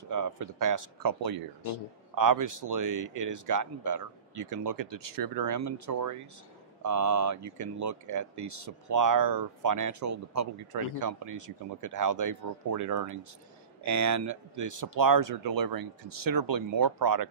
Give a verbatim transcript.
uh, for the past couple of years. Mm-hmm. Obviously, it has gotten better. You can look at the distributor inventories. Uh, you can look at the supplier financial, the publicly traded mm-hmm. companies. You can look at how they've reported earnings. And the suppliers are delivering considerably more product